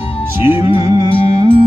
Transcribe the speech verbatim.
心